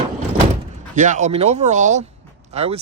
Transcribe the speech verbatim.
Yeah, I mean, overall, I would